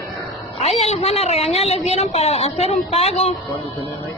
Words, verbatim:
Ahí ya los van a regañar, les dieron para hacer un pago.